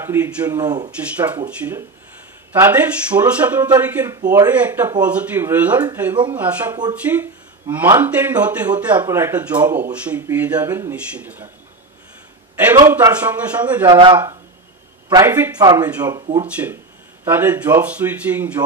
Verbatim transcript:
চাকরির জন্য চেষ্টা করছিলেন তাদের ষোলো সতেরো তারিখের পরে একটা পজিটিভ রেজাল্ট এবং আশা করছি মান্থ এন্ড হতে হতে আপনারা একটা জব অবশ্যই পেয়ে যাবেন, নিশ্চিন্তে থাকুন। এবং তার সঙ্গে সঙ্গে যারা প্রাইভেট ফার্মে জব করছেন তাদের জব সুইচিং